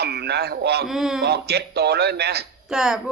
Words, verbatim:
นะออกออกเก็บโตเลยไหมจ้า